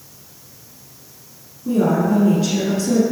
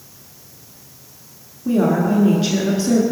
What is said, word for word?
We are by nature observers.